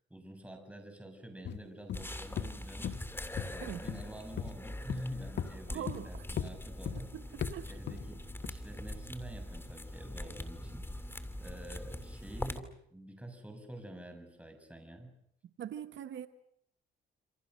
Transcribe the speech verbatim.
Uzun saatlerce çalışıyor. Benim de biraz doktorum benim emanım oldu. Ben evde gider. Artık o. Evdeki işlerin hepsini ben yapıyorum tabii ki evde olduğum için. Ee, şeyi birkaç soru soracağım eğer müsaitsen ya. Tabii tabii.